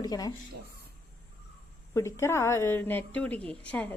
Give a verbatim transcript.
പിടിക്കണേ, പിടിക്കറാ, net പിടിക്കേ.